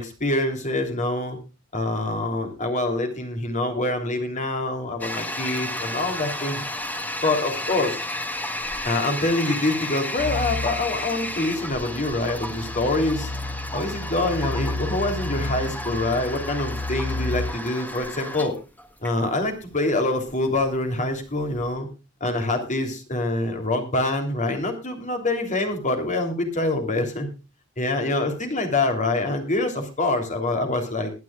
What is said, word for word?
experiences, you know. Uh, I was letting him know where I'm living now, about my kids, and all that thing. But of course, uh, I'm telling you this because, well, I, I, I want to listen about you, right? About your stories. How is it going? I mean, how was in your high school, right? What kind of things do you like to do? For example, uh, I like to play a lot of football during high school, you know, and I had this uh, rock band, right? Not too, not very famous, but well, we tried our best. Yeah, you know, things like that, right? And girls, of course, I was, I was like